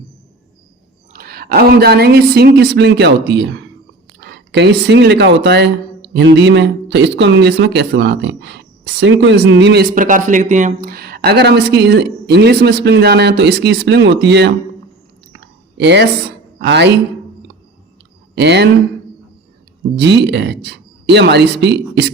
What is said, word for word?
अब हम जानेंगे सिंक की स्पेलिंग क्या होती है। कहीं सिंक लिखा होता है हिंदी में, तो इसको हम इंग्लिश में कैसे बनाते हैं। सिंक को हिंदी में इस प्रकार से लिखते हैं। अगर हम इसकी इंग्लिश में स्पेलिंग जाना है तो इसकी स्पेलिंग होती है S I N G H. ये हमारी इसकी